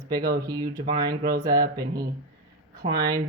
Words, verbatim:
big old huge vine grows up and he climbs